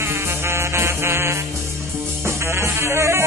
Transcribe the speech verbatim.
(no speech)